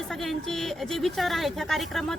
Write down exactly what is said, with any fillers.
सगळ्यांचे जे विचार आहेत ह्या कार्यक्रमात